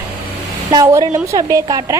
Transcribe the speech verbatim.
நான் ஒரு நிமிஷம் அப்படியே காட்டுறேன்.